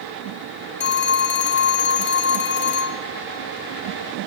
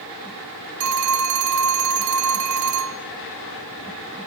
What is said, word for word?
(no speech)